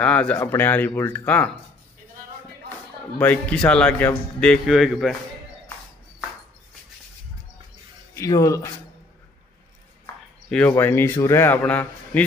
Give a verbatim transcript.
आज अपने आली बुलेट का भाई किसा लग गया देखियो एक पे यो यो भाई निशूर है अपना।